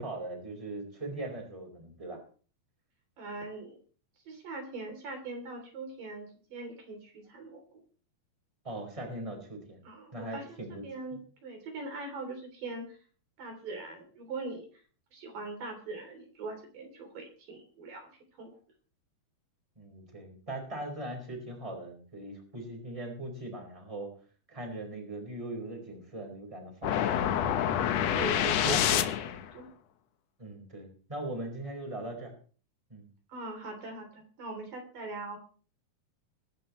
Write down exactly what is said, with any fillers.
好的，就是春天的时候可能，对吧？嗯，是夏天，夏天到秋天之间你可以去采蘑菇。哦，夏天到秋天，啊，那还我发现这挺不错。边对这边的爱好就是偏大自然。如果你不喜欢大自然，你住在这边就会挺无聊、挺痛苦的。嗯，对，大大自然其实挺好的，可以呼吸新鲜空气嘛，然后看着那个绿油油的景色，就感到放松。对对对对，嗯，对，那我们今天就聊到这儿。嗯。啊，好的好的，那我们下次再聊。